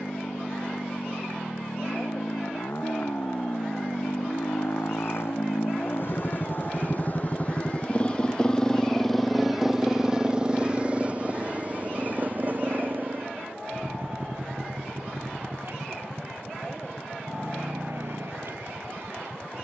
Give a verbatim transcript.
(no speech)